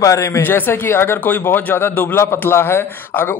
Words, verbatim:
बारे में, जैसे कि अगर कोई बहुत ज्यादा दुबला पतला है, अगर